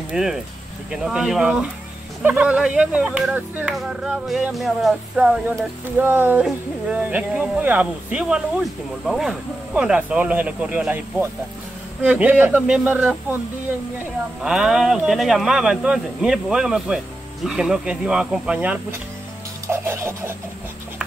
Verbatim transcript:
Mire, y que no te llevan. No la yo me abracé, la agarraba y ella me abrazaba, yo le decía, ay, es que un poco abusivo a lo último, el babón. Con razón, lo se le ocurrió a las hipotas. Es que ella también me respondía y me llamaba. Ah, usted le llamaba entonces. Mire, pues, óigame pues. Y que no, que se iban a acompañar, pues.